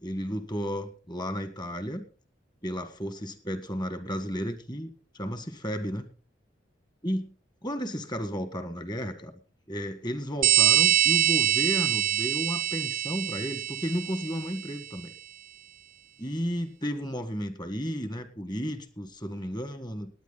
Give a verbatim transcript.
ele lutou lá na Itália, pela Força Expedicionária Brasileira, que chama-se F E B, né? E quando esses caras voltaram da guerra, cara, é, eles voltaram e o governo deu uma pensão para eles, porque eles não conseguiam arrumar emprego também. E teve um movimento aí, né, político, se eu não me engano,